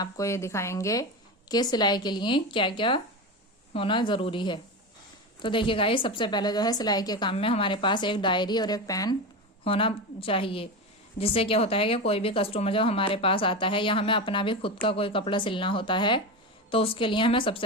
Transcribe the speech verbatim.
आपको ये दिखाएंगे कि सिलाई के लिए क्या क्या होना ज़रूरी है। तो देखिए गाइस, सबसे पहले जो है सिलाई के काम में हमारे पास एक डायरी और एक पेन होना चाहिए, जिससे क्या होता है कि कोई भी कस्टमर जब हमारे पास आता है या हमें अपना भी खुद का कोई कपड़ा सिलना होता है तो उसके लिए हमें सबसे